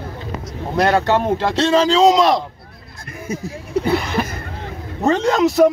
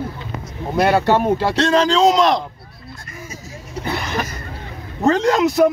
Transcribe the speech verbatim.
Omera kama utaki. Inaniuma. William Sam